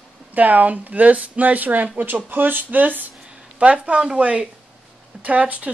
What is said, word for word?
down this nice ramp, which will push this five pound weight attached to